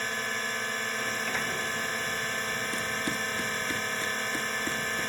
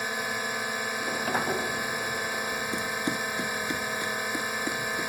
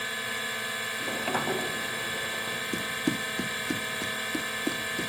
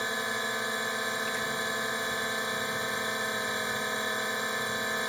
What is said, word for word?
(no speech)